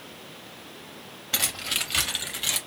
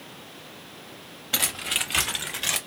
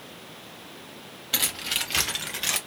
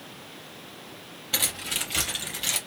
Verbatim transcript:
(no speech)